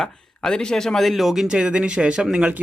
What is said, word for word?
അതിനുശേഷം അതിൽ ലോഗിൻ ചെയ്തതിന് ശേഷം നിങ്ങൾക്ക്